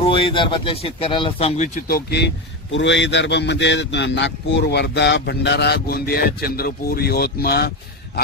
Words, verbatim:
पूर्व विदर्भातल्या शेतकऱ्याला सांगू इच्छितो की पूर्व विदर्भामध्ये नागपूर, वर्धा, भंडारा, गोंदिया, चंद्रपूर, यवतमाळ